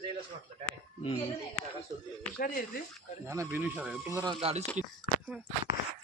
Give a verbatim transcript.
बिनुशार आहे पण जरा गाडीच